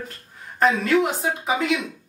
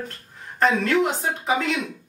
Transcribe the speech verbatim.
and new asset coming in